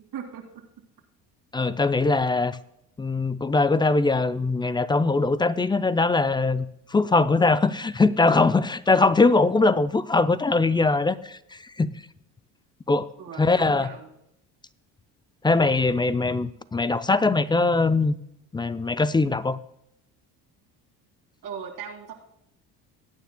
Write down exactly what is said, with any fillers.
Ờ, tao nghĩ là ừm, cuộc đời của tao bây giờ ngày nào tao cũng ngủ đủ tám tiếng hết đó, đó là phước phần của tao. tao không tao không thiếu ngủ cũng là một phước phần của tao hiện giờ đó. Của, thế Ủa, công à, nhận. thế mày mày mày mày đọc sách á, mày có mày mày có siêng đọc không? Ừ, tao tao